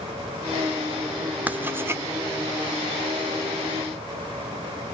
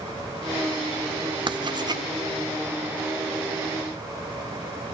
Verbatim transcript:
(no speech)